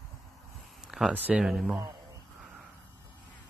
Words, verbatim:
Can't see him anymore.